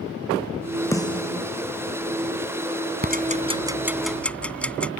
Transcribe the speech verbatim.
(no speech)